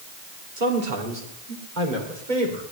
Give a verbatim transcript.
Sometimes I met with favor.